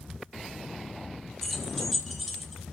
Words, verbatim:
(no speech)